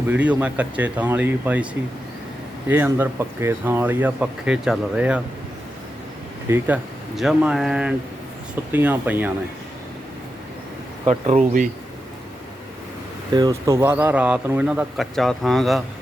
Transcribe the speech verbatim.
Video ਮੈਂ ਕੱਚੇ ਥਾਂ ਵਾਲੀ ਵੀ ਪਾਈ ਸੀ, ਇਹ ਅੰਦਰ ਪੱਕੇ ਥਾਂ ਵਾਲੀ ਆ। ਪੱਖੇ ਚੱਲ ਰਹੇ ਆ, ਠੀਕ ਆ, ਜਮਾਂ ਐਨ ਸੁੱਤੀਆਂ ਪਈਆਂ ਨੇ ਕਟਰੂ ਵੀ। ਤੇ ਉਸ ਤੋਂ ਬਾਅਦ ਆ ਰਾਤ ਨੂੰ ਇਹਨਾਂ ਦਾ ਕੱਚਾ ਥਾਂ ਗਾ,